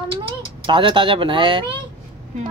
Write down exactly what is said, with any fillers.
ताजा ताजा बनाया है।